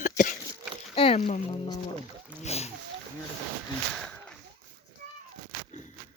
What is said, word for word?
Eh, mamma, mamma.